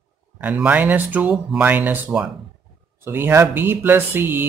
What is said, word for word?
and minus two minus one. So we have b plus c